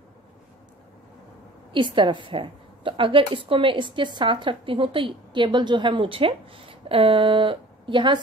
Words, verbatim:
इस तरफ है, तो अगर इसको मैं इसके साथ रखती हूँ तो केबल जो है मुझे आ, यहाँ